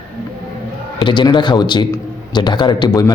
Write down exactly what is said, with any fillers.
এটা জেনে রাখা উচিত যে ঢাকার একটি বইমেলা